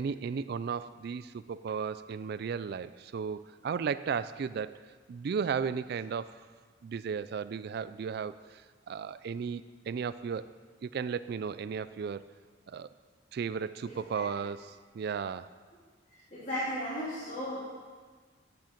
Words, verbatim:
any any one of these superpowers in my real life. So I would like to ask you that, do you have any kind of desires, or do you have do you have uh, any any of your, you can let me know any of your uh, favorite superpowers. Yeah.